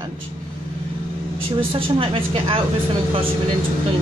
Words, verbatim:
She was such a nightmare to get out of a swimming costume and into a clean